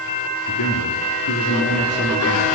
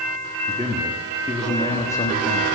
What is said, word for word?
Begin with, he was a man of some advantage.